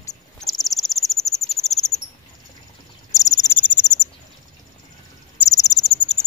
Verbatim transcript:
(no speech)